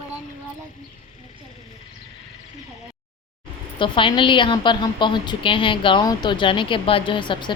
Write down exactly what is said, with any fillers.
तो फाइनली यहाँ पर हम पहुँच चुके हैं गांव। तो जाने के बाद जो है सबसे